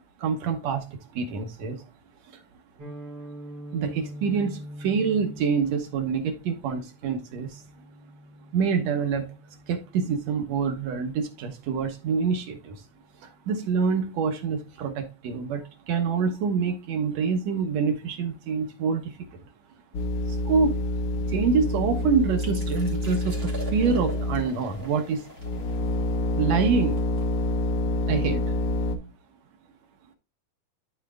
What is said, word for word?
come from past experiences, the experience failed changes or negative consequences may develop skepticism or uh, distrust towards new initiatives. This learned caution is protective, but it can also make embracing beneficial change more difficult. So, change is often resisted because of the fear of the unknown, what is lying ahead.